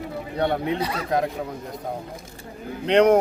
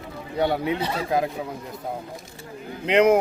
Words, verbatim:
ఇవాళ నీళ్ళు ఇచ్చే కార్యక్రమం చేస్తూ ఉన్నాం. మేము